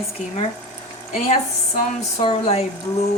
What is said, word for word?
gamer, and he has some sort of like blue